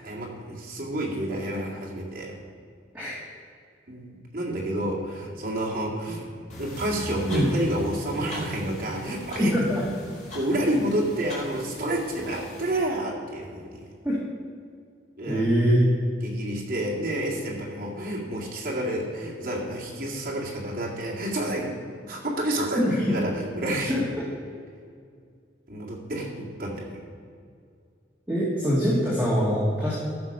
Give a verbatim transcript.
すごい勢いで謝り始めてなんだけどそのパッションの怒りが収まらないのか裏に戻ってあのストレッチでやってるっていうふうに激切りしてで S 先輩ももう引き下がるざる引き下がるしかなくなって「すいません本当にすいません」って言いながら裏に戻って行ったんだよね。え、そのジェッタさんはパッ